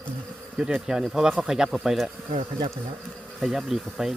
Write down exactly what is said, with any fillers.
ยุดแถวๆนี่เพราะว่าเขาขยับเข้าไปแล้วเออขยับไปแล้วขยับหลีกเข้าไป